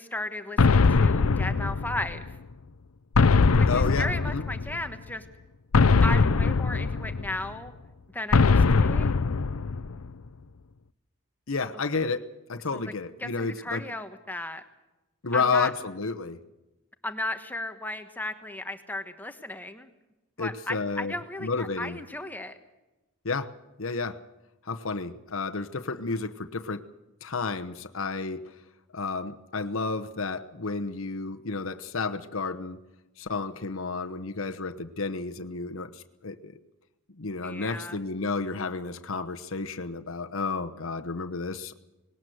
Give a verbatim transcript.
started listening to Deadmau five, which oh, is yeah. very much mm-hmm. my jam. It's just I'm way more into it now than I used to be. Yeah, I get it. I totally like, get it. Get you know, it's cardio like, with that. Right, not, absolutely. I'm not sure why exactly I started listening, but it's, uh, I, I don't really care. I enjoy it. Yeah, yeah, yeah. How funny. Uh, there's different music for different times. I um, I love that when you, you know, that Savage Garden song came on when you guys were at the Denny's, and you, you know, it's, it, it, you know, yeah. next thing you know, you're having this conversation about, oh God, remember this